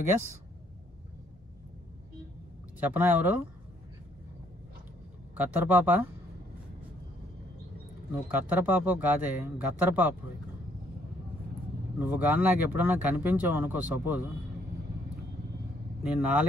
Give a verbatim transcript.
Guess చెప్పనా ఎవరు? కత్తర్ పాప. నువ్వు కత్తర్ పాప కాదే, గత్తర్ పాప. నువ్వు కానీ నాకు ఎప్పుడన్నా కనిపించావు అనుకో, సపోజ్ నేను నాలుగు